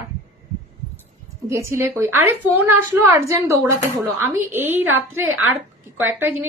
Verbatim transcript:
গেছিলে কই? আরে ফোন আসলো, আর্জেন্ট দৌড়াতে হলো। আমি এই রাত্রে আর কয়েকটা জিনিস